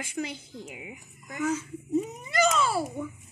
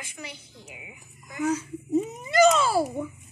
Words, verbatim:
Brush my hair. Brush. Uh, no!